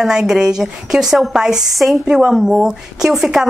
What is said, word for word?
na igreja, que o seu pai sempre o amou, que o ficava